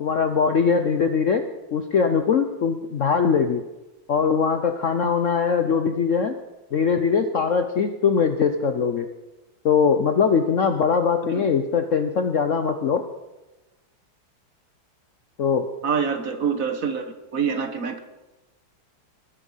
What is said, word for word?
तुम्हारा बॉडी है धीरे धीरे उसके अनुकूल तुम ढाल लेगी, और वहाँ का खाना होना है जो भी चीज़ है धीरे धीरे सारा चीज़ तुम एडजस्ट कर लोगे। तो मतलब इतना बड़ा बात नहीं है, इसका टेंशन ज़्यादा मत लो। तो हाँ यार, दरअसल वही है ना कि मैं